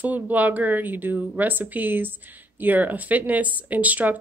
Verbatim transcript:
food blogger, you do recipes, you're a fitness instructor.